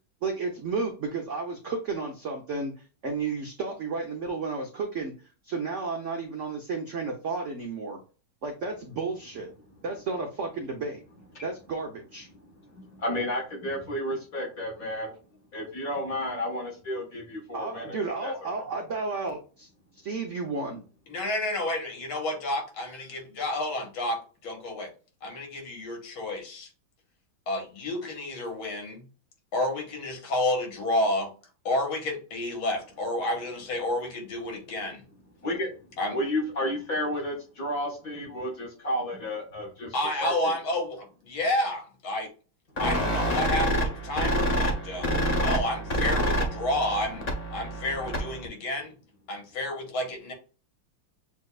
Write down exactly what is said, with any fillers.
like it's moot because I was cooking on something and you stopped me right in the middle when I was cooking. So now I'm not even on the same train of thought anymore. Like, that's bullshit. That's not a fucking debate. That's garbage. I mean, I could definitely respect that, man. If you don't mind, I want to still give you four I'll, minutes. Dude, I'll, I'll, I bow out. Steve, you won. No, no, no, no, wait a minute. You know what, Doc? I'm going to give, Doc, hold on, Doc, don't go away. I'm going to give you your choice. Uh, you can either win, or we can just call it a draw, or we can, he left, or I was going to say, or we could do it again. We can, um, will you, are you fair with us, draw, Steve? We'll just call it a, a just. I, oh, I'm, oh, yeah. I, I don't know what happened at the timer, but, uh, no, I'm fair with the draw. I'm, I'm fair with doing it again. I'm fair with like it.